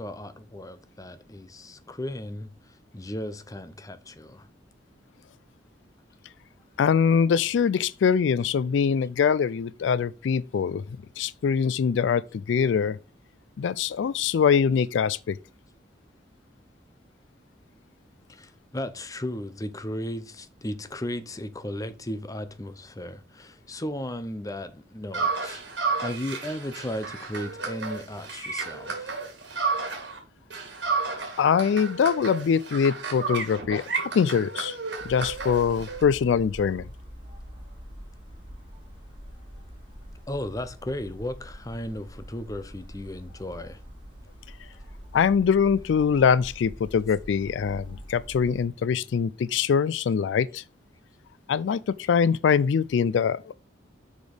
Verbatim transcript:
artwork that a screen just can't capture. And the shared experience of being in a gallery with other people, experiencing the art together, that's also a unique aspect. That's true. They create, it creates a collective atmosphere. So, on that note, have you ever tried to create any art yourself? I dabble a bit with photography, nothing serious, just for personal enjoyment. Oh, that's great. What kind of photography do you enjoy? I'm drawn to landscape photography and capturing interesting textures and light. I'd like to try and find beauty in the